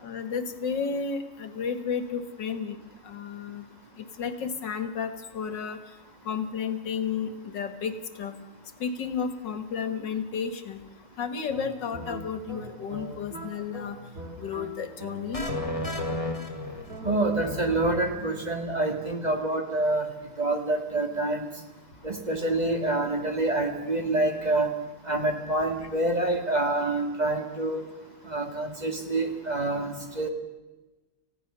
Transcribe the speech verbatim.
Uh, that's way a great way to frame it. Uh, it's like a sandbox for uh, complementing the big stuff. Speaking of complementation, have you ever thought about your own personal uh, growth journey? Oh, that's a loaded question. I think about uh, it all the uh, times, especially uh, lately. I feel like uh, I'm at point where I uh, trying to uh, consciously uh, stay